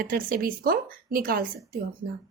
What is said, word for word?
Method से भी इसको निकाल सकते हो अपना।